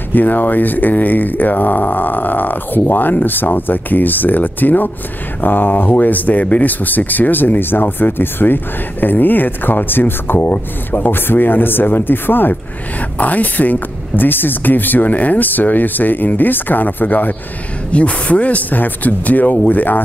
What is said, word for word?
You know, he's, uh, Juan, sounds like he's uh, Latino, uh, who has diabetes for six years and he's now thirty-three, and he had calcium score of three hundred seventy-five. I think this is, gives you an answer. You say, in this kind of a guy, you first have to deal with the